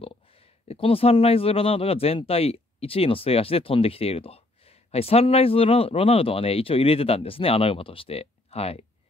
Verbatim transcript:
と。このサンライズ・ロナウドが全体いちいの末足で飛んできていると。はい、サンライズ・ロナウドはね、一応入れてたんですね、穴馬として。はい。